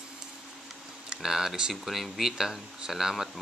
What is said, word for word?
Na-receive ko na yung Vita. Salamat